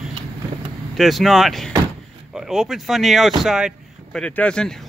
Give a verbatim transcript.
does not, opens from the outside, but it doesn't